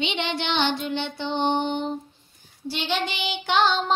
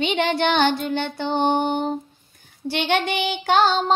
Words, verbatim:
విరజాజులతో జగదేక